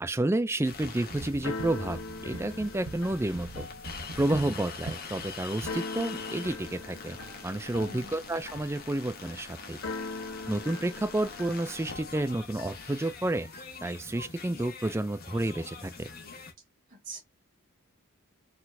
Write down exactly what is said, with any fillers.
আসলে শিল্পের দীর্ঘজীবী যে প্রভাব, এটা কিন্তু একটা নদীর মতো। প্রবাহ বদলায়, তবে তার অস্তিত্ব এটি টিকে থাকে। মানুষের অভিজ্ঞতা আর সমাজের পরিবর্তনের সাথেই। নতুন প্রেক্ষাপট পুরনো সৃষ্টিতে নতুন অর্থ যোগ করে, তাই সৃষ্টি কিন্তু প্রজন্ম ধরেই বেঁচে থাকে। আচ্ছা।